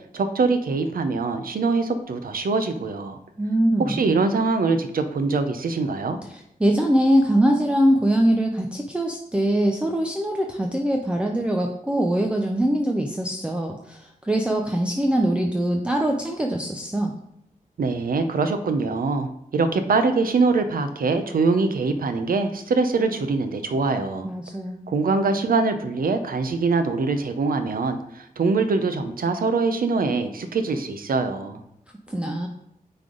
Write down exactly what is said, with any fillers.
적절히 개입하면 신호 해석도 더 쉬워지고요. 혹시 음. 이런 상황을 직접 본 적 있으신가요? 예전에 강아지랑 고양이를 같이 키웠을 때 서로 신호를 다르게 받아들여갖고 오해가 좀 생긴 적이 있었어. 그래서 간식이나 놀이도 따로 챙겨줬었어. 네, 그러셨군요. 이렇게 빠르게 신호를 파악해 조용히 개입하는 게 스트레스를 줄이는데 좋아요. 맞아. 공간과 시간을 분리해 간식이나 놀이를 제공하면 동물들도 점차 서로의 신호에 익숙해질 수 있어요. 그렇구나.